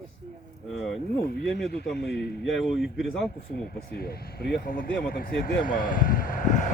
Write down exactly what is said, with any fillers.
Э, ну, я имею в виду, там, и, я его и в Березанку сунул, посеял. Приехал на демо, там сеет демо.